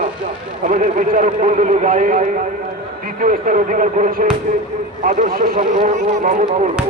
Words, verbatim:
আমাদের বিচারক মন্ডলী রায়ে দ্বিতীয় স্থান অধিকার করেছে আদর্শ সংঘ মামুদপুর।